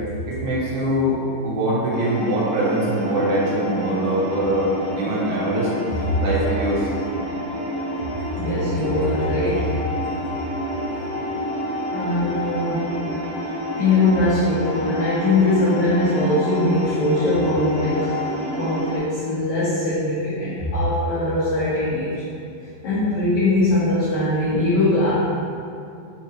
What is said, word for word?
It makes you want to give more presence and more attention, more love for uh, even you know just life in yours. Yes, you are right. And uh, even that's true. And I think this awareness also makes social conflicts conflicts less significant after a certain age. And pretty misunderstanding, ego clash